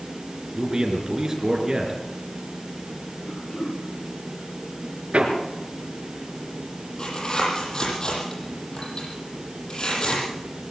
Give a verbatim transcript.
You'll be in the police court yet.